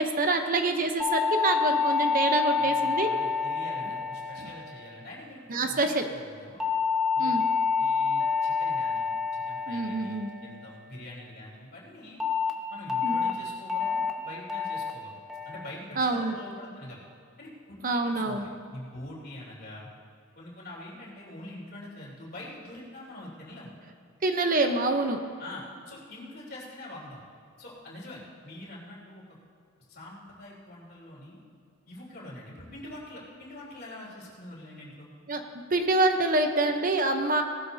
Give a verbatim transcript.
చేస్తారు. అట్లాగే చేసేసరికి నాకు అది కొంచెం తేడా కొట్టేసింది. ఓహ్! బిర్యానీ స్పెషల్‌గా చేయాలని. అయితే మీరు ఆ! బిర్యానీ స్పెషల్. చేస్తారు గదా! మీరు హ్మ్. ఈ చికెన్ గాని, చికెన్ ఫ్రై హ్మ్. హ్మ్. గాని, హ్మ్. చికెన్ దమ్ బిర్యానీలు గాని, ఇవన్నీ మనం ఇంట్లోనే హ్మ్. చేసుకోగలం, బయటన చేసుకోగలం. అంటే బయట అవును. రెస్టారెంట్‌లో కూడా తినగలం. కానీ కొన్ని ఐటెమ్స్ అవునవును. ఉంటాయి. ఈ బోటి అనగా కొన్ని కొన్ని అవేంటంటే ఓన్లీ ఇంట్లోనే చేద్దు బయట దొరికినా మనం అవి తినలేం. తినలేము. అవును. ఆ! సో, ఇంట్లో చేస్తేనే అవి అందం. సో, నిజమే మీరన్నట్టు ఒక సాంప్రదాయపు వంటల్లోని ఇవి కూడానండి. ఇప్పుడు పిండి వంటలు, పిండి వంటలు ఎలా చేసుకునేవాళ్ళండి ఇంట్లో? ఆ! పిండి వంటలైతే అండి అమ్మ